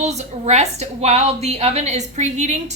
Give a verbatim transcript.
Rest while the oven is preheating